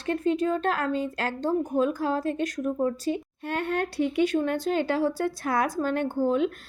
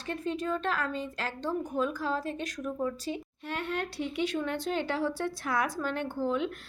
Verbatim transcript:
আজকের ভিডিওটা আমি একদম ঘোল খাওয়া থেকে শুরু করছি। হ্যাঁ হ্যাঁ ঠিকই শুনেছো, এটা হচ্ছে ছাঁচ মানে ঘোল।